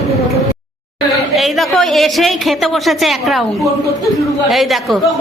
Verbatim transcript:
এই দেখো এসেই খেতে বসেছে এক রাউন্ড, এই দেখো।